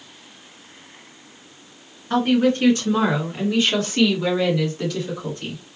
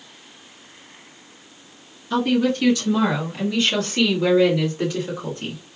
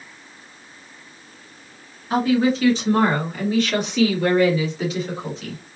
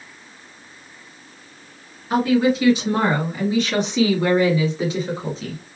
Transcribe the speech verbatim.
I'll be with you tomorrow, and we shall see wherein is the difficulty.